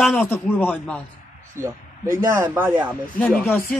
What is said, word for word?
Támasztok, kurva hagymát! Szia! Még nem, várjál, mert szia! Nem igaz,